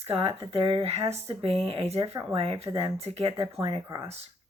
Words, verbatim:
Scott that there has to be a different way for them to get their point across.